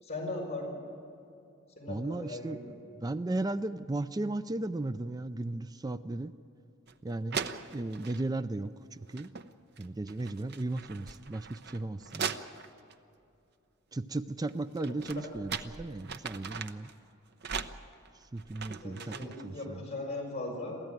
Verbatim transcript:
Sen ne yapardın senin aklına Valla neler işte geliyor? ben de herhalde bahçeye bahçeye dadanırdım ya gündüz saatleri. Yani e, geceler de yok çünkü. Yani gece mecburen uyumak zorundasın. Başka hiçbir şey yapamazsın. Yani. Çıt çıtlı çakmaklar bile çalışmıyor. Düşünsene yani. Sadece normal sürtünme yapıyor. Çakmak çalışıyor. Yapacağın en fazla